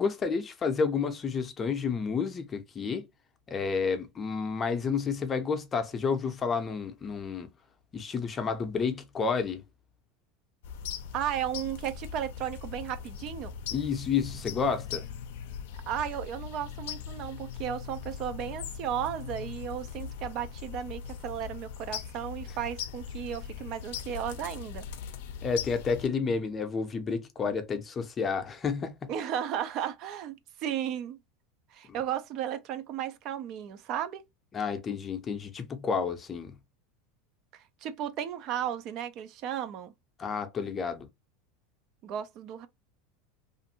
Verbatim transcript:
gostaria de fazer algumas sugestões de música aqui, é, mas eu não sei se você vai gostar. Você já ouviu falar num, num estilo chamado breakcore? Ah, é um que é tipo eletrônico bem rapidinho? Isso, isso, você gosta? Ah, eu, eu não gosto muito não, porque eu sou uma pessoa bem ansiosa e eu sinto que a batida meio que acelera meu coração e faz com que eu fique mais ansiosa ainda. É, tem até aquele meme, né? Vou ouvir breakcore até dissociar. Sim, eu gosto do eletrônico mais calminho, sabe? Ah, entendi, entendi. Tipo qual, assim? Tipo, tem um house, né, que eles chamam. Ah, tô ligado. Gosto do